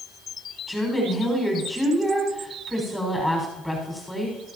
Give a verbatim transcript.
German Hilliard Junior? Priscilla asked breathlessly.